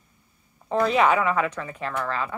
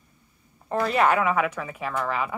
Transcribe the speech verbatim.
Or yeah, I don't know how to turn the camera around.